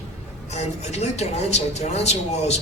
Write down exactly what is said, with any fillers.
And I'd like their answer. Their answer was,